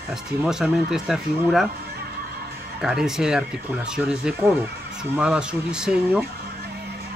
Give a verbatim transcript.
Lastimosamente esta figura carece de articulaciones de codo, sumado a su diseño